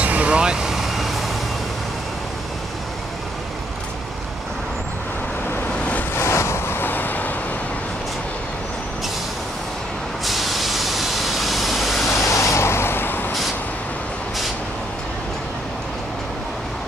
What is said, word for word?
to the right.